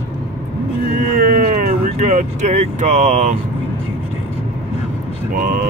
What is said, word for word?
Yeah, we got takeoff. One.